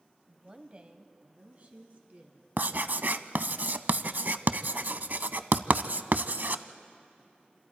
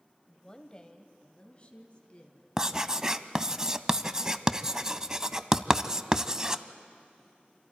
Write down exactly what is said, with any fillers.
One day, Little Shoes did.